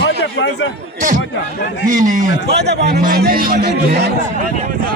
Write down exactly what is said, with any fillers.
Hii ni